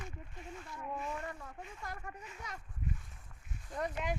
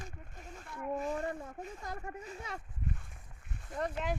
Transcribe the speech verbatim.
ওরা লকে তাল খাতে গেছে। ও গ্যাস